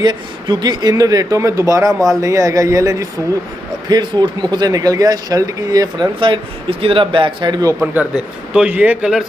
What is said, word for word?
क्योंकि इन रेटों में दोबारा माल नहीं आएगा। ये लें जी सूट, फिर सूट मुंह से निकल गया। शर्ट की ये फ्रंट साइड, इसकी तरह बैक साइड भी ओपन कर दे तो ये कलर